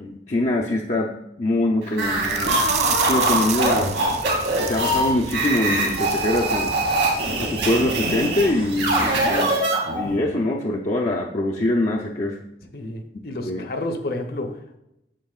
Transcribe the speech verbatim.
China sí está muy, muy pequeña. Su economía se ha bajado muchísimo en proteger a su, a su pueblo, a su gente y, y eso, ¿no? Sobre todo a producir en masa, que es... Sí, y los sí. carros, por ejemplo,